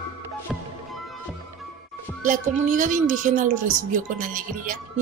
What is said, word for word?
La comunidad indígena lo recibió con alegría